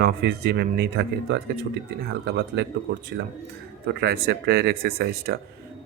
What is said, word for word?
Office gym এমনিই থাকে, তো আজকে ছুটির দিনে হালকা পাতলা একটু করছিলাম। তো ট্রাইসেপের এক্সারসাইজটা